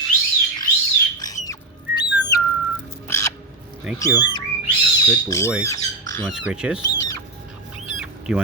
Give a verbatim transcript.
Thank you. Good boy. You want scritches?